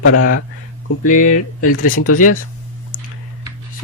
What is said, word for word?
para cumplir el trescientos diez.